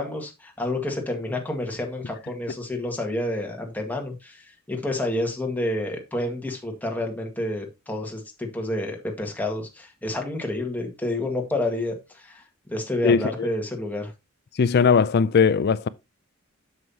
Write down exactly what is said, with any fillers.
algo que se termina comerciando en Japón, eso sí lo sabía de antemano. Y pues ahí es donde pueden disfrutar realmente todos estos tipos de, de pescados. Es algo increíble, te digo, no pararía de, este, de Sí, sí, hablar de ese lugar. sí suena bastante, bastante